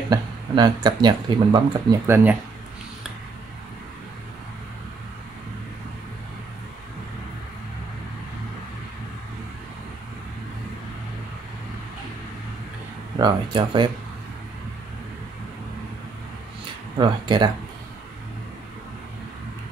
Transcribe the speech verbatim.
này là cập nhật thì mình bấm cập nhật lên nha. Rồi cho phép, rồi cài đặt.